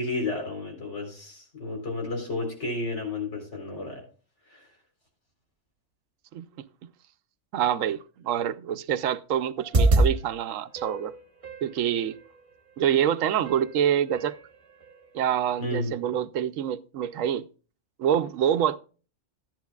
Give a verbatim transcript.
लिए जा रहा हूँ मैं तो बस, वो तो मतलब सोच के ही मेरा मन प्रसन्न हो रहा है। हाँ भाई, और उसके साथ तुम कुछ मीठा भी खाना अच्छा होगा, क्योंकि जो ये होता है ना गुड़ के गजक, या जैसे हम्म। बोलो तिल की मि- मिठाई, वो वो बहुत